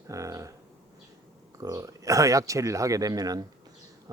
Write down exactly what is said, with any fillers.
어, 그 약처리를 하게 되면은